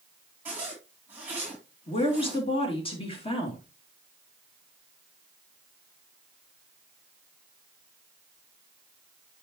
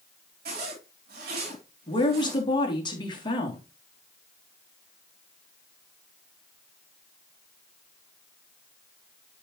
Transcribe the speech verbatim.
Where was the body to be found?